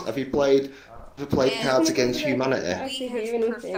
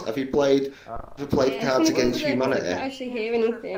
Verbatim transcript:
Have you played? Have you played Cards Against Humanity? I actually hear anything.